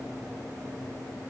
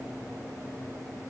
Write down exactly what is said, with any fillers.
(no speech)